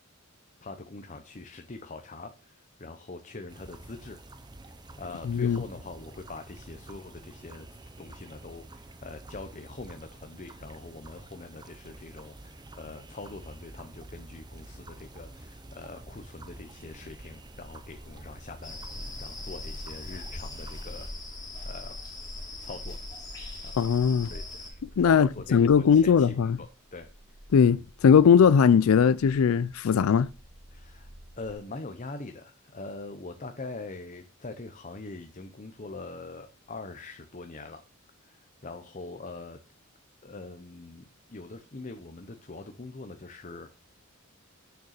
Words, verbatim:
他的工厂去实地考察，然后确认他的资质。呃，最后的话，我会把这些所有的这些东西呢，都呃交给后面的团队，然后我们后面的就是这种呃操作团队，他们就根据公司的这个呃库存的这些水平，然后给供应商下单，然后做这些日常的这个呃操作。哦，那整个工作的话，对对，整个工作的话，你觉得就是复杂吗？呃，蛮有压力的。呃，我大概在这个行业已经工作了二十多年了，然后呃，嗯，有的，因为我们的主要的工作呢，就是